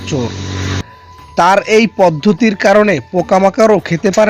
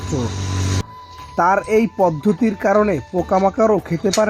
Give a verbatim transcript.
চোর। তার এই পদ্ধতির কারণে পোকামাকড়ও খেতে পারে